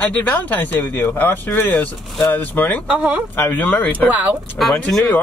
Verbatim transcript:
I did Valentine's Day with you. I watched your videos uh, this morning. Uh-huh. I was doing my research. Wow. I went to New York.